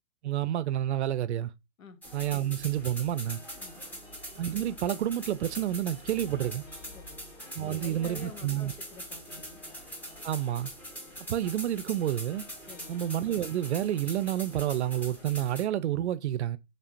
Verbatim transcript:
உங்க அம்மாக்கு நான் என்ன வேலைக்காரியா? ஆ. நான் ஏன் வந்து செஞ்சு போடணுமா என்ன? ம். அ இது மாரி பல குடும்பத்தில பிரச்சனை வந்து நான் கேள்விப்பட்டுருக்கேன். சரி. நான் வந்து இது மாரி நீங்களும் உங்க பிரச்சனை விஷயத்துல பார்த்துருக்கீங்க. ஆமா. அப்ப இது மாரி இருக்கும்போது, சரி. நம்ம மனைவி வந்து வேலை இல்லனாலும் பரவால்ல. அவங்களுக்கு ஒரு தன்ன அடையாளத்த உருவாக்கிக்கிறாங்க.